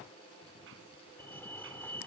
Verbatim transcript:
(no speech)